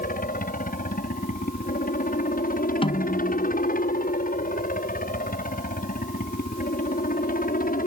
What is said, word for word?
(no speech)